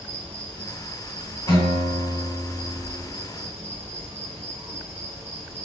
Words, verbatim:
(no speech)